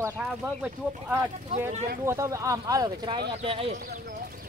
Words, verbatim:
Thà vớt về chuột, về đua tao về ẩm, ở cái trái nhà kia ấy.